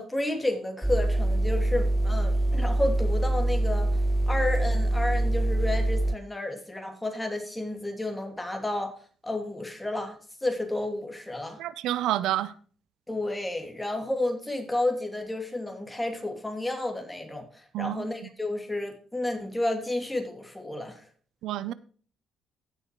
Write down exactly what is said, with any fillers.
bridging 的课程，就是嗯，然后读到那个 R N，R N 就是 register nurse， 然后他的薪资就能达到呃五十了，四十多五十了。那挺好的。对，然后最高级的就是能开处方药的那种，然后那个就是，那你就要继续读书了。哇，那